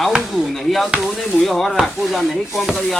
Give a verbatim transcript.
આવું છું નહીં આવતું નહીં હું એ હોર રાખું છું નહીં કોમ કરી